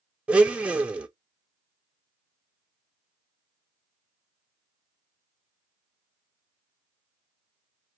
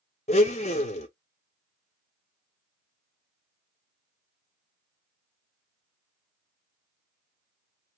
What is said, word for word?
Mm.